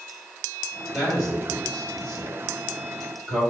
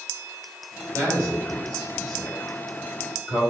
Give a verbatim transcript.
That is a treat, he said. Come